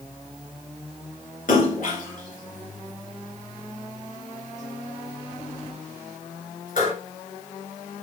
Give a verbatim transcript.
(no speech)